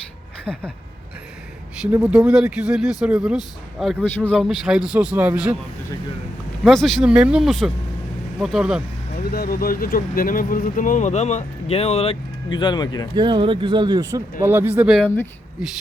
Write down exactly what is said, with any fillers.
Şimdi bu Dominar iki yüz elliyi soruyordunuz. Arkadaşımız almış. Hayırlısı olsun abicim. Tamam, teşekkür ederim. Nasıl şimdi, memnun musun motordan? Abi daha rodajda çok deneme fırsatım olmadı ama genel olarak güzel makine. Genel olarak güzel diyorsun. Evet. Vallahi biz de beğendik. İş